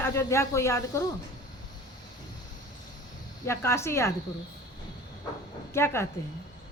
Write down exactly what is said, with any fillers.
अयोध्या को याद करूं या काशी याद करूं, क्या कहते हैं?